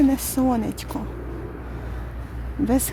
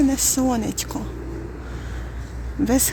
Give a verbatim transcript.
Не сонечко. Без